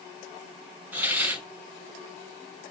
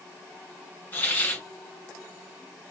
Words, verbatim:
(no speech)